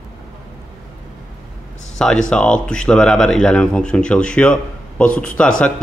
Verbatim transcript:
Sadece sağ alt tuşla beraber ilerleme fonksiyonu çalışıyor. Basılı tutarsak